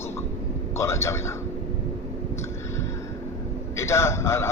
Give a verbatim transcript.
করা যাবে না। এটা আর